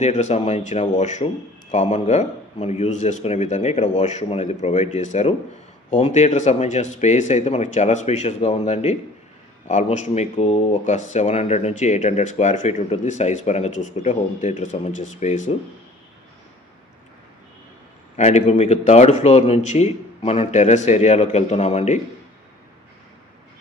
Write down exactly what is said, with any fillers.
Theatre సంబంధించిన washroom కామన్గా మనం యూజ్ చేసుకునే విధంగా ఇక్కడ వాష్రూమ్ అనేది ప్రొవైడ్ చేశారు. హోమ్ థియేటర్ సంబంధించిన స్పేస్ అయితే మనకు చాలా స్పేషియస్గా ఉందండి. ఆల్మోస్ట్ మీకు ఒక సెవెన్ హండ్రెడ్ నుంచి ఎయిట్ హండ్రెడ్ స్క్వేర్ ఫీట్ ఉంటుంది సైజ్ పరంగా చూసుకుంటే హోమ్ థియేటర్ సంబంధించిన స్పేసు. అండ్ ఇప్పుడు మీకు థర్డ్ ఫ్లోర్ నుంచి మనం టెర్రస్ ఏరియాలోకి వెళ్తున్నామండి.